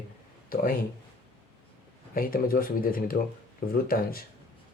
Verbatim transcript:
તો અહીં અહીં તમે જોશો વિદ્યાર્થી મિત્રો કે વૃત્તાંશ